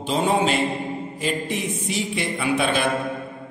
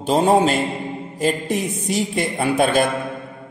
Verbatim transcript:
दोनों में अस्सी सी के अंतर्गत